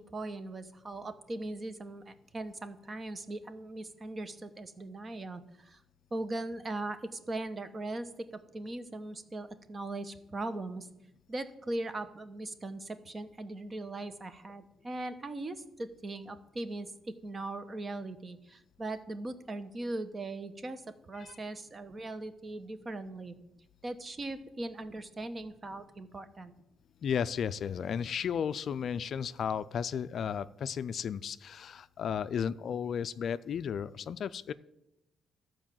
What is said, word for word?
point was how optimism can sometimes be un- misunderstood as denial. Vaughan uh, explained that realistic optimism still acknowledges problems that clear up a misconception I didn't realize I had. And I used to think optimists ignore reality, but the book argued they just process a reality differently. That shift in understanding felt important. Yes, yes, yes. And she also mentions how pessi- uh, pessimism uh, isn't always bad either. Sometimes it